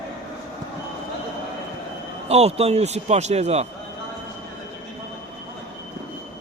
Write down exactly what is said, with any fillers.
Altdan Yusif başlayacaq.